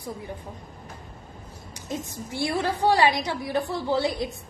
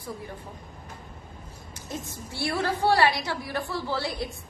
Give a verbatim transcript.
So beautiful. It's beautiful and it's a beautiful bole. It's